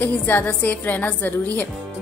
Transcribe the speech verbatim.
कहीं ज्यादा सेफ रहना जरूरी है।